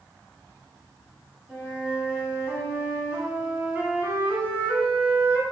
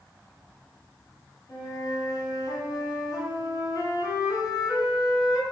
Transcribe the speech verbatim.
(no speech)